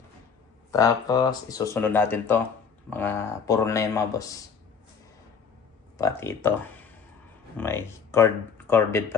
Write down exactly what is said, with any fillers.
Tapos isusunod natin to. Mga puro na yan mga boss. Pati ito. May cord, corded pa.